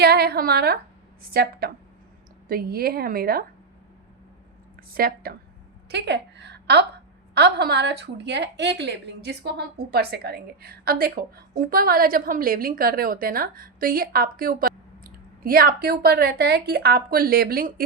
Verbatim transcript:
क्या है हमारा सेप्टम, तो ये है मेरा सेप्टम, ठीक है। अब अब हमारा छूट गया है एक लेबलिंग जिसको हम ऊपर से करेंगे। अब देखो ऊपर वाला जब हम लेबलिंग कर रहे होते हैं ना, तो ये आपके ऊपर ये आपके ऊपर रहता है कि आपको लेबलिंग